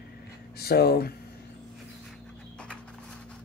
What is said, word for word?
So